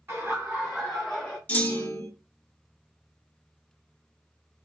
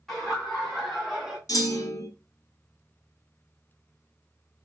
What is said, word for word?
(no speech)